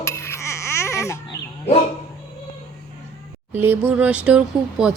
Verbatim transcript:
লেবুর রসটা ওর খুব পছন্দ।